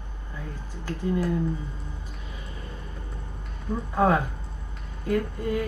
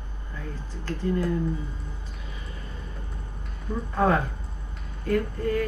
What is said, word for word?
que tienen... A ver, eh, eh,